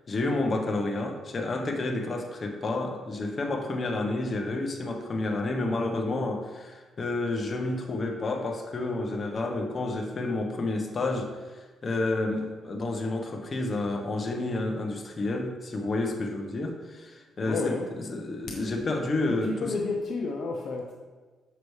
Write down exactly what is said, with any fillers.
J'ai eu mon baccalauréat, j'ai intégré des classes prépa, j'ai fait ma première année, j'ai réussi ma première année, mais malheureusement, euh, je m'y trouvais pas parce que, en général, quand j'ai fait mon premier stage euh, dans une entreprise euh, en génie in- industriel, si vous voyez ce que je veux dire, euh, Ouais, ouais. c'est- c'est- j'ai perdu euh, Quelque tout chose ce. de têtu, hein, en fait.